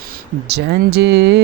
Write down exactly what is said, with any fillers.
Janji